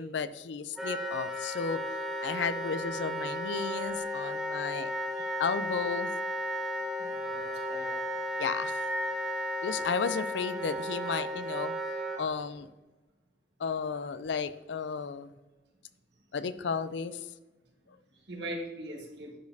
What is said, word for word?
but he slipped off. So I had bruises on my knees, on my elbows. Yeah, because I was afraid that he might, you know, um, uh, like, uh, what do you call this? He might be escaped.